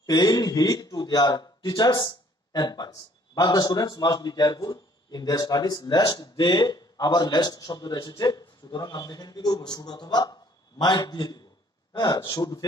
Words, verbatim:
paying heed to their teachers' advice. But the students must be careful in their studies lest they abar lest শব্দটা এসেছে সুতরাং আমরা এখানে কি করব should অথবা might দিয়ে দিব হ্যাঁ should